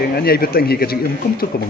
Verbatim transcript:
Nga ni ay beteng hi ka jing um kum tu ko